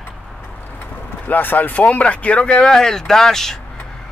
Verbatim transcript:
Las alfombras, quiero que veas el dash.